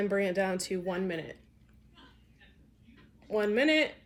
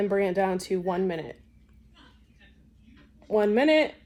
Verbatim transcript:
and bring it down to one minute. One minute.